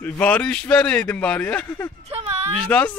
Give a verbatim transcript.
Bari üç vereydin bari ya. Tamam. Vicdansız.